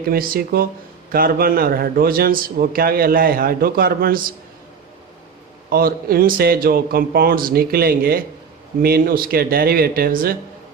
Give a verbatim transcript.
Chemistry को carbon और hydrogens वो क्या कहलाए, हाइड्रोकार्बन्स। और इनसे जो कंपाउंड्स निकलेंगे मीन उसके डेरिवेटिव्स